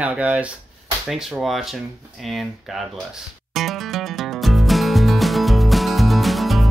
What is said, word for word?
Now guys, thanks for watching and God bless.